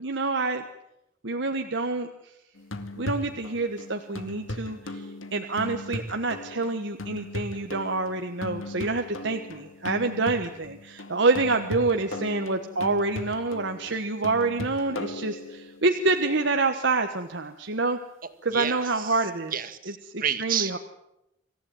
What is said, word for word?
you know, I we really don't we don't get to hear the stuff we need to. And honestly, I'm not telling you anything you don't already know. So you don't have to thank me. I haven't done anything. The only thing I'm doing is saying what's already known, what I'm sure you've already known. It's just, it's good to hear that outside sometimes, you know? Oh, Because I know how hard yes, it is. yes. It's extremely Preach. hard.